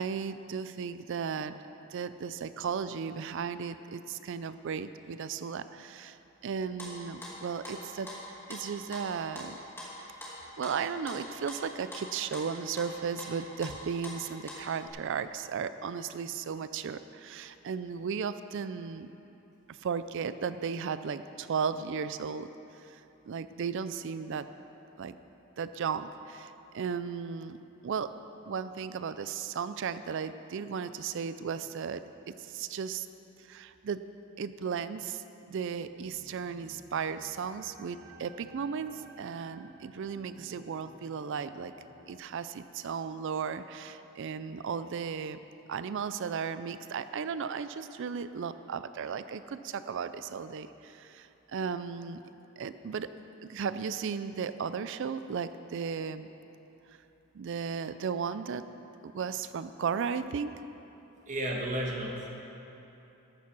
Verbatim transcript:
I do think that the, the psychology behind it it's kind of great with Azula, and well, it's that it's just that well, I don't know. It feels like a kids show on the surface, but the themes and the character arcs are honestly so mature, and we often forget that they had like twelve years old. Like they don't seem that like that young. Um, well, one thing about the soundtrack that I did wanted to say it was that it's just that it blends the Eastern inspired songs with epic moments, and it really makes the world feel alive. Like it has its own lore and all the animals that are mixed. I, I don't know, I just really love Avatar. Like I could talk about this all day. Um, it- but have you seen the other show, like the the the one that was from Korra, I think? Yeah, the legend of